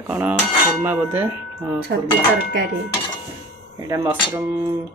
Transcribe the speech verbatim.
कौन खुरमा बोधे छतु तरकारी एटा मशरूम